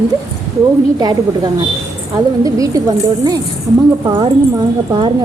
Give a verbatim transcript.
வந்து ரோகிணி டேட்டு போட்டிருக்காங்க. அது வந்து வீட்டுக்கு வந்த உடனே அம்மாங்க பாருங்கம்மா அங்கே பாருங்கள்